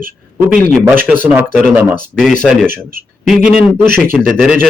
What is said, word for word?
Bu bilgi başkasına aktarılamaz, bireysel yaşanır. Bilginin bu şekilde derece